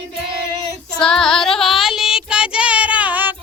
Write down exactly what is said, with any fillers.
सरवाली कजरा